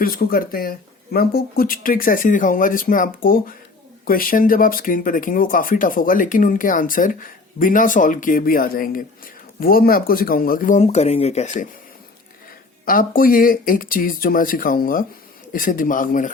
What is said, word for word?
फिर उसको करते हैं। मैं आपको कुछ ट्रिक्स ऐसी दिखाऊंगा जिसमें आपको क्वेश्चन जब आप स्क्रीन पे देखेंगे वो काफी टफ होगा, लेकिन उनके आंसर बिना सॉल्व किए भी आ जाएंगे। वो मैं आपको सिखाऊंगा कि वो हम करेंगे कैसे। आपको ये एक चीज जो मैं सिखाऊंगा इसे दिमाग में रखना